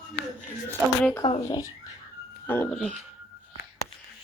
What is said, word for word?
Burayı kaldıracağım. Hani burayı.